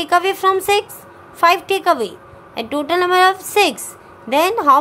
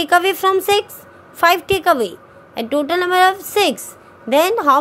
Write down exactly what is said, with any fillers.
take away from six? five take away. A total number of six. Then how